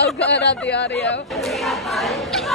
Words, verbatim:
Agora diária.